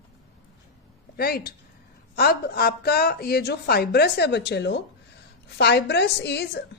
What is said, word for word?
Right right? अब आपका ये जो फाइब्रस है बच्चे लोग, फाइब्रस इज